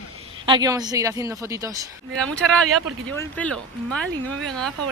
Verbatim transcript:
Aquí vamos a seguir haciendo fotitos. Me da mucha rabia porque llevo el pelo mal y no me veo nada favorable.